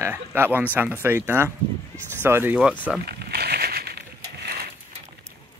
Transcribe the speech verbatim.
Yeah, that one's having the feed now. He's decided he wants some.